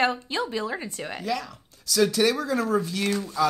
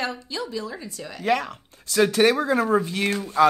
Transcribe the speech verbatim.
So you'll be alerted to it. Yeah. So today we're going to review uh,